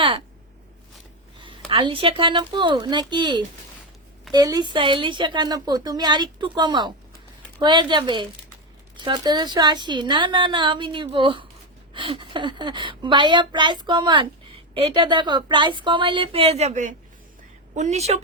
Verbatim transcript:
আলিশা খান আপু নাকি ELISA ELISA খান আপু, তুমি আর একটু কমাও, হয়ে যাবে সতেরোশো আশি। না না না আমি নিব ভাইয়া, প্রাইস কমান, এটা দেখো প্রাইস কমাইলে পেয়ে যাবে উনিশশো